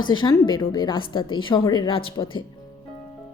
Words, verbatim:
Procession বেরোবে রাস্তাতেই, শহরের রাজপথে।